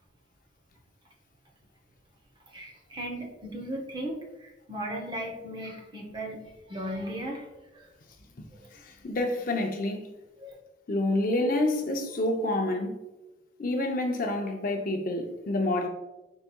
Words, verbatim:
And do you think modern life made people lonelier? Definitely. Loneliness is so common, even when surrounded by people in the modern.